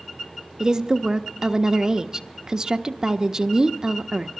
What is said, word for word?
It is the work of another age, constructed by the genii of earth.